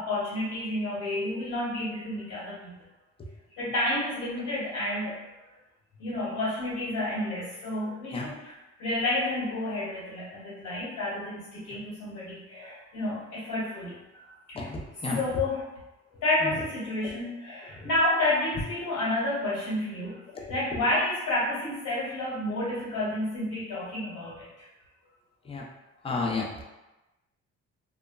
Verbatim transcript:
opportunities in your way, you will not be able to meet other people. The time is limited, and you know opportunities are endless, so we should realize and go ahead with, li- with life rather than sticking to somebody, you know effortfully. Yeah. So that was the situation. Now that brings me to another question for you, that why is practicing self-love more difficult than simply talking about it? Yeah. Uh, yeah.